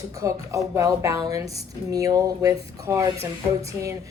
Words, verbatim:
to cook a well-balanced meal with carbs and protein